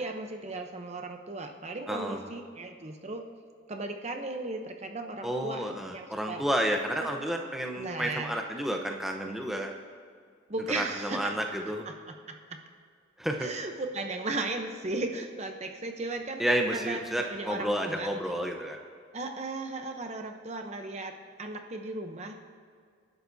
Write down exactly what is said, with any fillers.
Iya, masih tinggal sama orang tua. Paling Heeh. kondisinya justru kebalikannya nih, terkadang orang tua Oh, heeh, yang orang tua sebagai ya, karena kan orang tua kan pengen main sama nah. anaknya juga kan, kangen juga kan, Buka interaksi sama anak gitu. bukan yang main sih konteksnya, cuman kan Iya, ya bersih karena maksudnya namanya orang ngobrol, ajak tua ngobrol gitu kan. heeh heeh, karena orang tua ngelihat anaknya di rumah